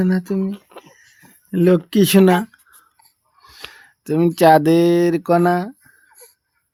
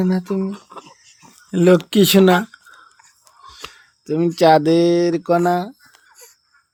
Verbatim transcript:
না তুমি লক্ষ্মী সোনা, তুমি চাঁদের কণা।